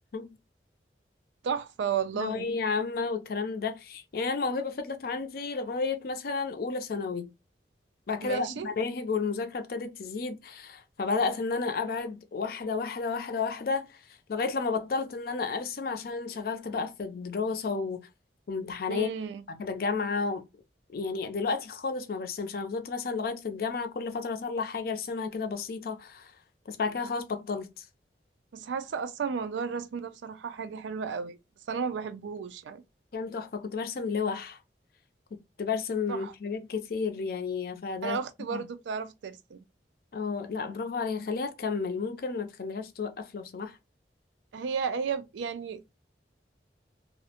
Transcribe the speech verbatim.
تحفة والله. ثانوية عامة والكلام ده. يعني الموهبة فضلت عندي لغاية مثلا أولى ثانوي. بعد كده بقى ماشي. المناهج والمذاكرة ابتدت تزيد، فبدأت ان انا ابعد واحدة واحدة واحدة واحدة، لغاية لما بطلت ان انا ارسم عشان انشغلت بقى في الدراسة و... وامتحانات، امم. بعد كده الجامعة و... يعني دلوقتي خالص ما برسمش. انا فضلت مثلا لغاية في الجامعة كل فترة اطلع حاجة ارسمها كده بسيطة، بس بعد كده خلاص بطلت. بس حاسة اصلا موضوع الرسم ده بصراحة حاجة حلوة قوي، بس انا ما بحبهوش يعني. كان تحفة، كنت برسم لوح، كنت برسم تحفة. حاجات كتير يعني انا فده. اختي برضو بتعرف ترسم. اه لا برافو عليها، خليها تكمل، ممكن ما تخليهاش توقف لو سمحت. هي هي يعني